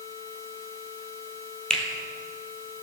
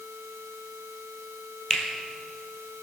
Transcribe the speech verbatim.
(no speech)